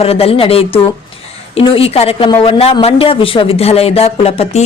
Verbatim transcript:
ನಡೆಯಿತು. ಇನ್ನು ಈ ಕಾರ್ಯಕ್ರಮವನ್ನ ಮಂಡ್ಯ ವಿಶ್ವವಿದ್ಯಾಲಯದ ಕುಲಪತಿ